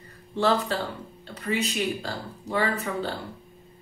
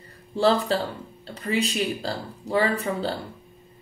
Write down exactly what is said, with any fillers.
Love them, appreciate them, learn from them.